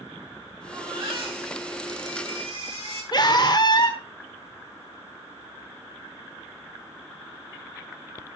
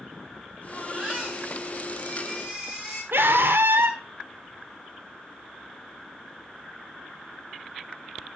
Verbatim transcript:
(no speech)